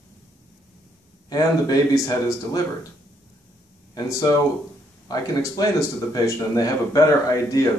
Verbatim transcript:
and the baby's head is delivered. And so I can explain this to the patient and they have a better idea